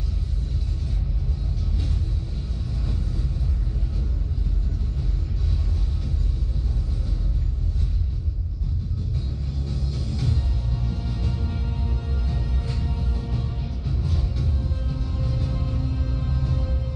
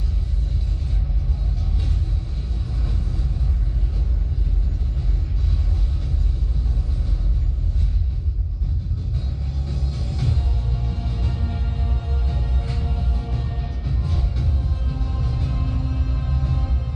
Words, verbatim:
(no speech)